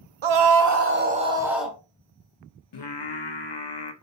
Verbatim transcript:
(no speech)